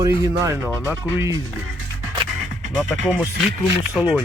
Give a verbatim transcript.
оригінального на круїзі, на такому світлому салоні.